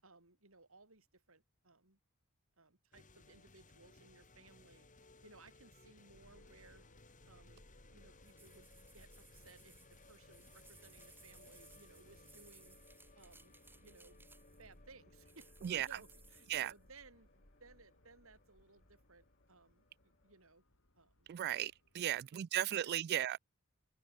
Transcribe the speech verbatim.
um, you know, all these different um, um, types of individuals in your family. You know, I can see more where, um, you know, people would get upset if the person representing the family, you know, was doing, um, you know, bad things. Yeah, so, you yeah, know, then, then it, then that's a little different, um, y- you know, um, right. Yeah, we definitely yeah.